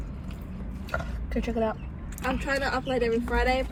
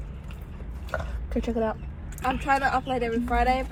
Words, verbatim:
Go check it out. I'm trying to upload every Friday.